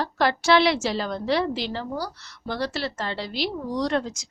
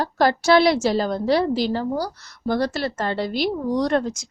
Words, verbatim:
கற்றாழை ஜெல்லை வந்து தினமும் முகத்துல தடவி ஊற வச்சு